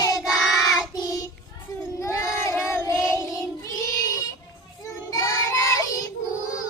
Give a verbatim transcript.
गाती सुंदर वेलींची सुंदर ही फुले